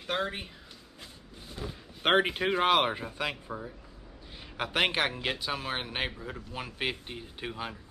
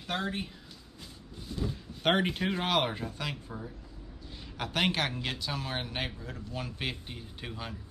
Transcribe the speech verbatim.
thirty, thirty-two dollars I think for it. I think I can get somewhere in the neighborhood of one fifty to two hundred